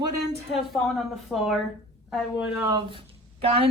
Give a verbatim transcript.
Wouldn't have fallen on the floor. I would have gone